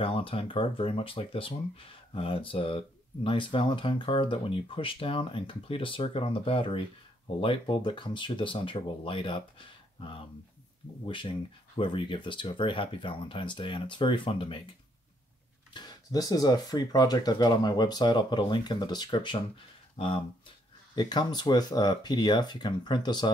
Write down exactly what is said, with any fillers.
Valentine card, very much like this one. Uh, it's a nice Valentine card that when you push down and complete a circuit on the battery, a light bulb that comes through the center will light up, um, wishing whoever you give this to a very happy Valentine's Day, and it's very fun to make. So this is a free project I've got on my website. I'll put a link in the description. Um, it comes with a P D F. You can print this up.